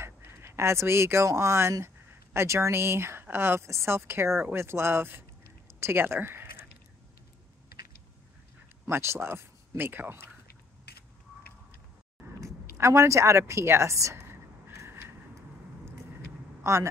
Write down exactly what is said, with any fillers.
as we go on a journey of self-care with love together. Much love, Miko. I wanted to add a P S on